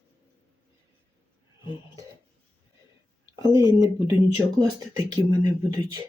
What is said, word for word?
От. Але я не буду нічого класти, такі в мене будуть